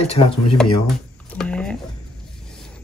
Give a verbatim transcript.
잘 점심이요. 네.